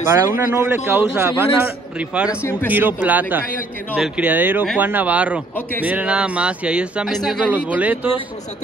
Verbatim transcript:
Para una noble causa, van a rifar un giro plata del criadero Juan Navarro. Miren nada más, y ahí están vendiendo los boletos.